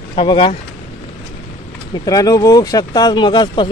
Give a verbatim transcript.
हा बघा मित्रांनो, बघू शकता मगाचपासून